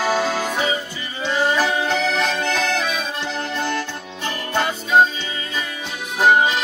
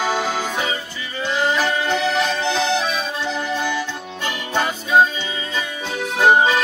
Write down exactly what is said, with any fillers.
(no speech)